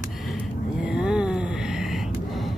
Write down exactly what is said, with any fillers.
Ayan.